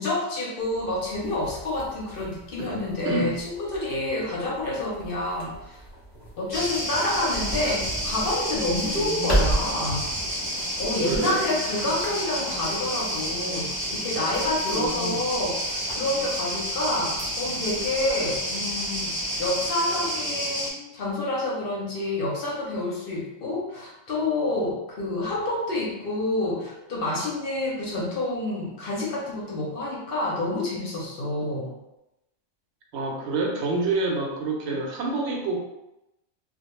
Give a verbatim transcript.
구적지고 막 재미없을 것 같은 그런 느낌이었는데 친구들이 가자고 그래서 그냥 어쩔 수 없이 따라갔는데 가봤는데 너무 좋은 거야. 어, 옛날에 그 감성이랑 다르더라고. 이게 나이가 들어서 그런데 가니까 어, 되게 음, 역사적인 장소라서 그런지 역사도 배울 수 있고 또 그 한복도 있고 또 맛있는 그 전통 간식 같은 것도 먹고 하니까 너무 재밌었어. 아, 그래? 경주에 막 그렇게 한복 입고